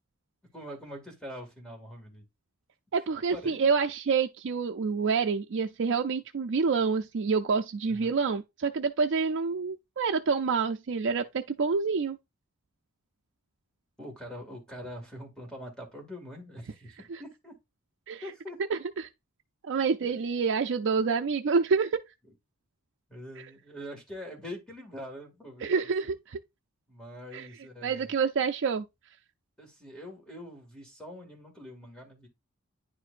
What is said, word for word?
Como, é- como é que tu esperava o final, mais ou menos? É porque, assim, Pare- eu achei que o, o Eren ia ser realmente um vilão, assim, e eu gosto de Aham. vilão. Só que depois ele não, não era tão mal, assim, ele era até que bonzinho. Pô, o cara, o cara fez um plano pra matar a própria mãe, velho. Mas ele ajudou os amigos. Eu eu acho que é bem equilibrado, né? Por ver, assim. Mas, Mas o que é, você achou? assim, eu, eu vi só um anime, nunca li o mangá, né? Vi